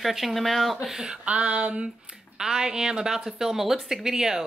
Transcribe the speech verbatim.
stretching them out. Um, I am about to film a lipstick video.